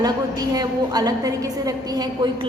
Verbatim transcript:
अलग होती है, वो अलग तरीके से रखती हैं। कोई